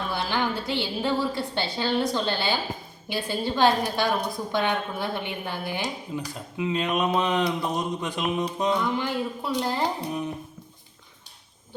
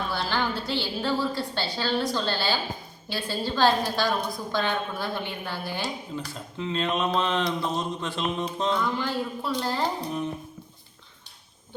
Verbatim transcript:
அவங்க அண்ணா வந்துட்டு எந்த ஊருக்கு ஸ்பெஷல்னு சொல்லலை, இதை செஞ்சு பாருங்கக்கா ரொம்ப சூப்பராக இருக்குன்னு தான் சொல்லியிருந்தாங்க. என்ன சட்னி நேரலாமா இந்த ஊருக்கு ஸ்பெஷல்னு இருக்கும்? ஆமாம் இருக்கும்ல.